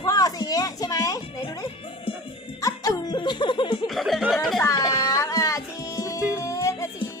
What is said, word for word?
พ่อสิเงี้ยใช่ไหมไหนดูดิอัดอึ้งสามอาชีพอาชีพ